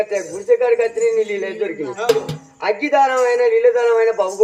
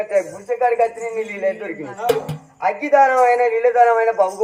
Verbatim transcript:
గుడిసెకాడికి వచ్చిన నీళ్ళే దొరికింది. అగ్గిదానమైన నీళ్ళదానమైన బాబు